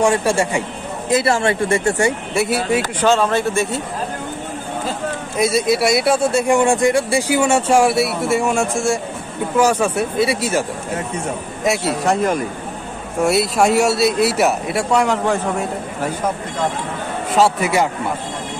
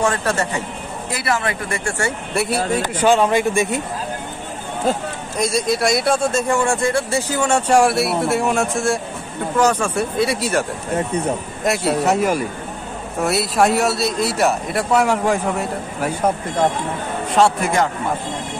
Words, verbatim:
পরেরটা দেখাই, এইটা আমরা একটু দেখতে চাই, দেখি তুই একটু সর, আমরা একটু দেখি। এই যে এটা এটা তো দেখে মনে হচ্ছে এটা দেশি মনে হচ্ছে, আবার একটু দেখে মনে হচ্ছে যে একটু ক্রস আছে। এটা কি জাতের? একই শাহিওয়ালি। তো এই শাহিওয়াল যে এইটা, এটা কয় মাস বয়স হবে এটা ভাই? সাত থেকে আট মাস। সাত থেকে আট মাস